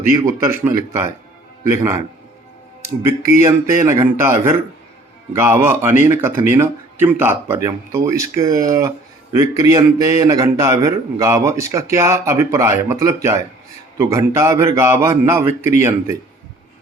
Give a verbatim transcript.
दीर्घ उत्तर इसमें लिखता है, लिखना है। विक्रियन्ते न घंटाभिर गाव अनेन कथनेन किम तात्पर्यम। तो इसके विक्रियन्ते न घंटाभिर गाव, इसका क्या अभिप्राय है, मतलब क्या है। तो घंटाभिर गाव न विक्रियन्ते,